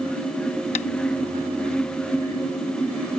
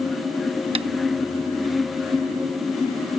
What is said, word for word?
(no speech)